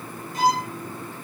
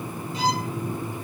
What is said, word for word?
(no speech)